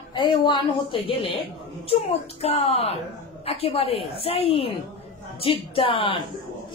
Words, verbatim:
এ one হতে গেলে চমৎকার, একেবারে জাইন জিদ্দান